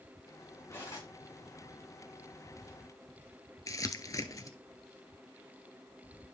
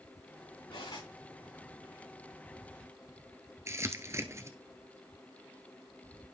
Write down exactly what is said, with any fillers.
(no speech)